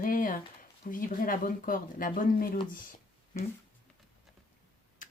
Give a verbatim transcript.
Vous vibrez la bonne corde, la bonne mélodie. Hmm?